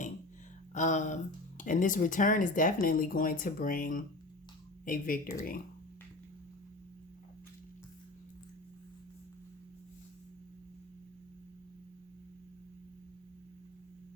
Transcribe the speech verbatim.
Um, and this return is definitely going to bring a victory.